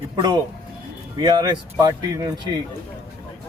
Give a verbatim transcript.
ఇప్పుడు BRS party నుంచి